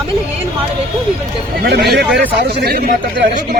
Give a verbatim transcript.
ಆಮೇಲೆ ಏನು ಮಾಡಬೇಕು ವಿ ವಿಲ್ ಡೆಫಿನೆಟ್ಲಿ.